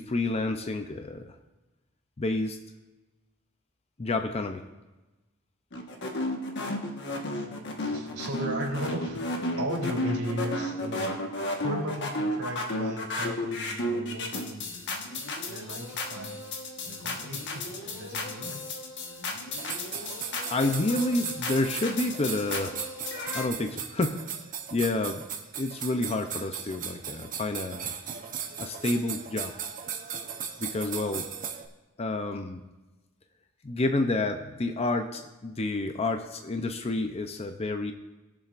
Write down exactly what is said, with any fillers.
freelancing uh, based job economy. So there are no audio engineers. Ideally, there should be, but uh, I don't think so. Yeah, it's really hard for us to like uh, find a, a stable job because, well, um, given that the art the arts industry is a very